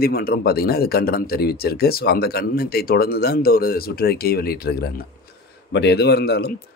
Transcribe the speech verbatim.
நீதிமன்றம் பார்த்திங்கன்னா அது கண்டனம் தெரிவிச்சிருக்கு. ஸோ அந்த கண்டனத்தை தொடர்ந்து தான் இந்த ஒரு சுற்றறிக்கையை வெளியிட்டிருக்கிறாங்க. பட் எதுவாக இருந்தாலும்